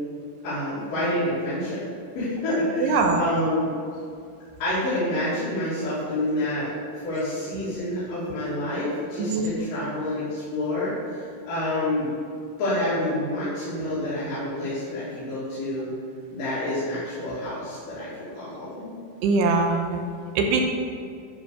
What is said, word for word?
um, quite an adventure. Yeah. um, I could imagine myself doing that for a season of my life just to Mhm. travel and explore. Um, but I would want to know that I have a place that I can go to that is an actual house that I can call home. Yeah. It'd be